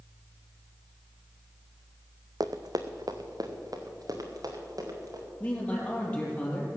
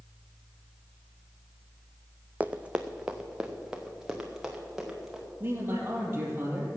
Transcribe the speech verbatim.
Lean on my arm, dear father.